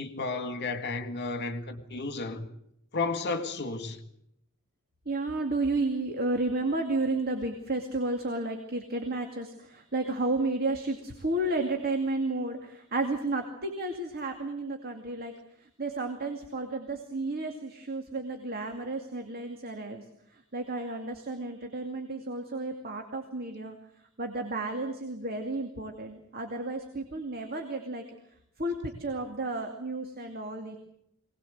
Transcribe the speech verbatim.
people get anger and confusion from such shows. Yeah, do you uh, remember during the big festivals or like cricket matches, like how media shifts full entertainment mode as if nothing else is happening in the country? Like they sometimes forget the serious issues when the glamorous headlines arrives. Like I understand entertainment is also a part of media, but the balance is very important. Otherwise, people never get like full picture of the news and all it.